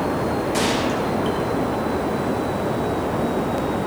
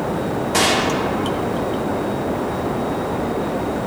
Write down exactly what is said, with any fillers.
(no speech)